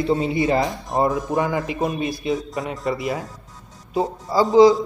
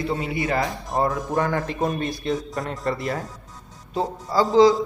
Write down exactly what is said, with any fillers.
तो मिल ही रहा है और पुराना टिकोन भी इसके कनेक्ट कर दिया है। तो अब